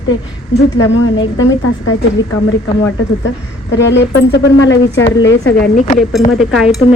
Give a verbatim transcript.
ते धुतल्यामुळे ना एकदम तास काहीतरी रिकाम रिकाम वाटत होतं. तर या लेपनचं पण मला विचारले सगळ्यांनी की लेपनमध्ये काय तुम्ही